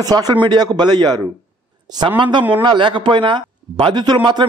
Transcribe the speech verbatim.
Social మీడియాకు బలయ్యారు. సంబంధం ఉన్నా లేకపోయినా బాధితులు మాత్రం